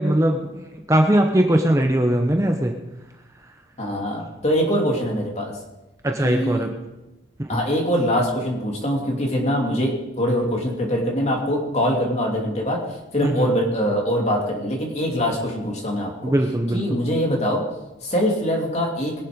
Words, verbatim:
मतलब काफी आपके क्वेश्चन रेडी हो गए होंगे ना ऐसे। हाँ, तो एक और क्वेश्चन है मेरे पास अच्छा एक और है। कि हाँ, हम्म, एक और लास्ट क्वेश्चन पूछता हूँ, क्योंकि फिर ना मुझे थोड़े और क्वेश्चन प्रिपेयर करने में आपको कॉल करूंगा आधे घंटे बाद। फिर हम और हम्म, ब- अ, और बात करेंगे, लेकिन एक लास्ट क्वेश्चन पूछता हूँ मैं आपको बिल्कुल कि बिल्कुल। मुझे ये बताओ, सेल्फ लव का एक